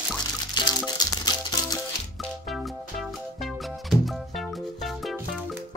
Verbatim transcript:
(no speech)